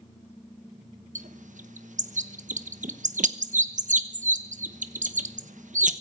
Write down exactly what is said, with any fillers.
(no speech)